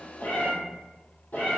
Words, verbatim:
(no speech)